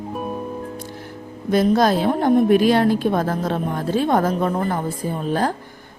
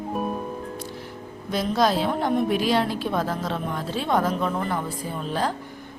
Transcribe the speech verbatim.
வெங்காயம் நம்ம பிரியாணிக்கு வதங்குற மாதிரி வதங்கணும்னு அவசியம் இல்லை.